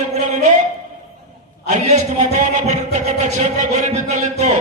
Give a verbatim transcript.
Highest ಮತವನ್ನು ಪಡೆದಿರ್ತಕ್ಕಂಥ ಕ್ಷೇತ್ರ ಗೋರಿಬಿದನಲ್ಲಿತ್ತು.